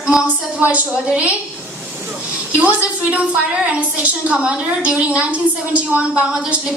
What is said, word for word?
Among Seth White Chaudhary. He was a freedom fighter and a section commander during nineteen seventy-one Bangladesh